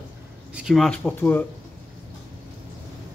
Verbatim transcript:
Ce qui marche pour toi